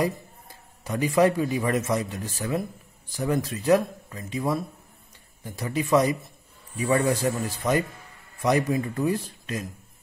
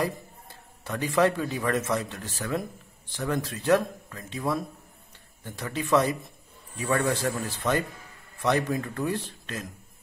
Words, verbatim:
five. thirty-five you divided five, that is seven. seven threes are twenty-one. Then thirty-five divided by seven is five. five into two is ten.